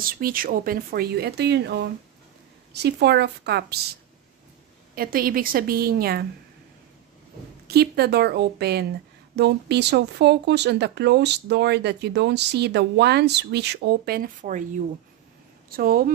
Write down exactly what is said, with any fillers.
switch open for you. Ito yun, oh. Si Four of Cups. Ito ibig sabihin niya. Keep the door open. Don't be so focused on the closed door that you don't see the one switch open for you. So,